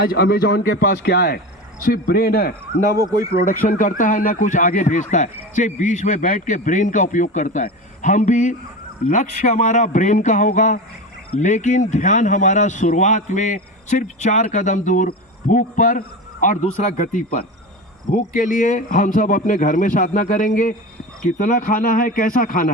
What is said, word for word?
आज अमेजॉन के पास क्या है? सिर्फ ब्रेन है, ना वो कोई प्रोडक्शन करता है ना कुछ आगे भेजता है, सिर्फ बीच में बैठ के ब्रेन का उपयोग करता है। हम भी लक्ष्य हमारा ब्रेन का होगा, लेकिन ध्यान हमारा शुरुआत में सिर्फ चार कदम दूर भूख पर और दूसरा गति पर। भूख के लिए हम सब अपने घर में साधना करेंगे, कितना खाना है, कैसा खाना है।